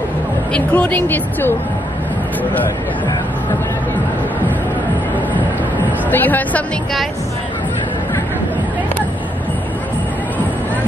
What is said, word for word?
including these two. Do you heard something, guys?